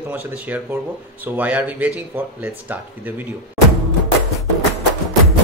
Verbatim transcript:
তোমার সাথে শেয়ার করব। So Y R we waiting for, let's start with the video.